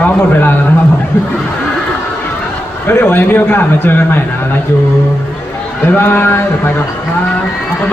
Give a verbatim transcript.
ก็หมดเวลาแล้วนะครับผมก็เดี๋ยวไว้มีโอกาสมาเจอกันใหม่นะไลค์ยูบ๊ายบายเดี๋ยวไปก่อนครับ